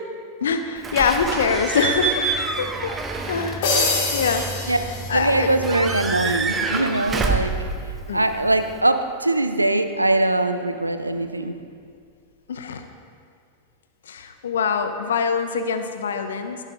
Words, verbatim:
Yeah, who cares? Yeah. I, I, I, like, up to this day, I haven't regret anything. Wow, violence against violence.